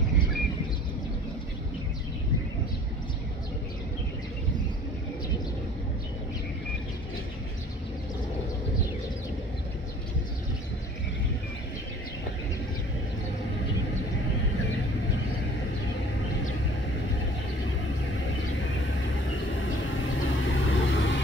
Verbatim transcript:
(no speech)